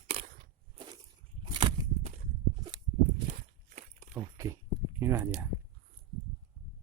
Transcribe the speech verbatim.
Oke, inilah dia.